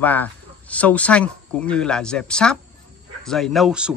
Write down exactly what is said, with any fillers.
và sâu xanh cũng như là dẹp sáp, dày nâu sùng